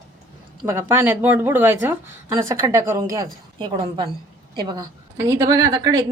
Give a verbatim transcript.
बघा पाण्यात बोट बुडवायचं आणि असं खड्डा करून घ्यायचं इकडून पण हे बघा. आणि इथं बघा आता कढईत